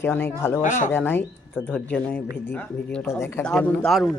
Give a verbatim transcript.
অনেক ভালোবাসা জানাই। তো ধৈর্য নিয়ে ভিডিওটা দেখার জন্য। দারুণ।